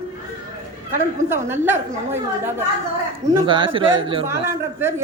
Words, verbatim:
கடவுள் புந்தம் நல்லா இருக்கணும், நோய் இல்லாத. உங்க ஆசீர்வாதத்துல பாலான்ற பேர்